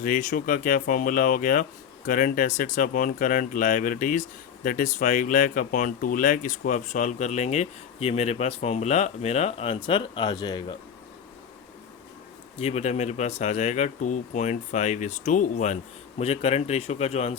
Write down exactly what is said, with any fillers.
Ratio का क्या formula हो गया, current assets upon current liabilities, that is five lakh upon two lakh. इसको आप सॉल्व कर लेंगे, ये मेरे पास फॉर्मूला, मेरा आंसर आ जाएगा। ये बेटा मेरे पास आ जाएगा टू पॉइंट फाइव इस टू वन। मुझे करंट रेशो का जो आंसर